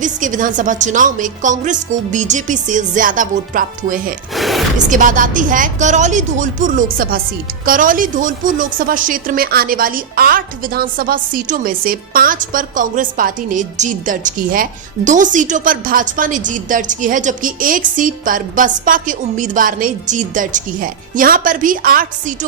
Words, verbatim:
बीस के विधानसभा चुनाव में कांग्रेस को बीजेपी से ज्यादा वोट प्राप्त हुए हैं। इसके बाद आती है करौली धौलपुर लोकसभा सीट। करौली धौलपुर लोकसभा क्षेत्र में आने वाली आठ विधानसभा सीटों में से पांच पर कांग्रेस पार्टी ने जीत दर्ज की है, दो सीटों पर भाजपा ने जीत दर्ज की है, जबकि एक सीट पर बसपा के उम्मीदवार ने जीत दर्ज की है। यहाँ पर भी आठ सीटों